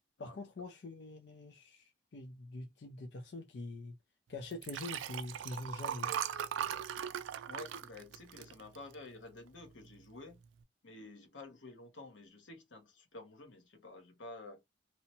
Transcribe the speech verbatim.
Par contre, moi, je suis, je suis du type des personnes qui, qui achètent les jeux et qui, qui jouent jamais. Ouais, bah, tu sais que ça m'est un peu arrivé avec Red Dead deux que j'ai joué, mais j'ai pas joué longtemps. Mais je sais que c'était un super bon jeu, mais je sais pas, j'ai pas.